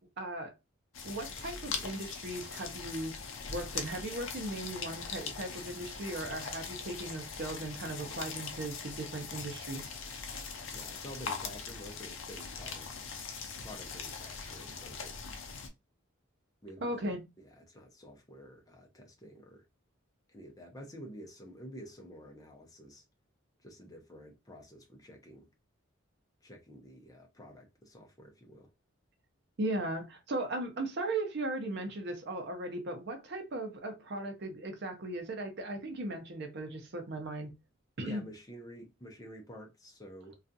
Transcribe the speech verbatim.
Uh, what type of industries have you worked in? Have you worked in mainly one type, type of industry, or, or have you taken your skills and kind of applied them to, to different industries? Yeah, cell manufacturing, those are big products. Product manufacturing, so it's really, Okay. yeah, it's not software uh, testing or any of that. But I'd say it would be a sim- it would be a similar analysis, just a different process for checking checking the uh, product, the software, if you will. Yeah. So um, I'm sorry if you already mentioned this all already, but what type of, of product ex- exactly is it? I, th- I think you mentioned it, but it just slipped my mind. Yeah, machinery machinery parts. So